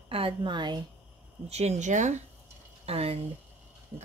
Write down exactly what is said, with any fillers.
add my ginger and